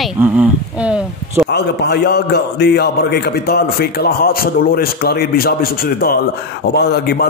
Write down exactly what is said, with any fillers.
Mm-mm. Uh. So, ang pahayag ni uh, Barangay Kapitan Fake Kalahat sa Dolores, Clarin, Misamis Occidental o mga giman